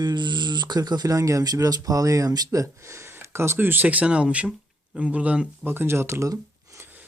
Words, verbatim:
yüz kırka falan gelmişti. Biraz pahalıya gelmişti de. Kaskı yüz seksen almışım. Ben buradan bakınca hatırladım.